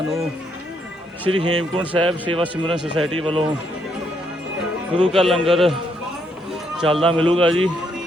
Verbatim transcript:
ਨੂੰ ਸ਼੍ਰੀ ਹੇਮਕੁੰਟ ਸਾਹਿਬ ਸੇਵਾ ਸਿਮਰਨ ਸੁਸਾਇਟੀ ਵੱਲੋਂ ਗੁਰੂ ਕਾ ਲੰਗਰ ਚੱਲਦਾ ਮਿਲੂਗਾ ਜੀ।